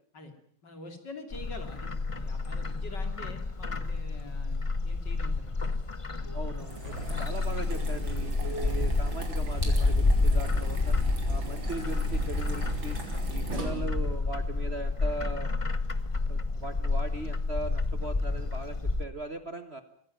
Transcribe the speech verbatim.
అదే. మనం వస్తేనే చేయగలం. అది ఆ పని విద్య రానిదే మనం ఆహ్, ఏం చేయలేం కదా! అవునవును. చాలా బాగా చెప్పారు. ఈ సామాజిక మాధ్యమాల గురించి, దాంట్లో ఉన్న ఆహ్, మంచి గురించి, చెడు గురించి, ఈ పిల్లలు వాటి మీద ఎంత వాటిని వాడి ఎంత నష్టపోతున్నారని బాగా చెప్పారు. అదే పరంగా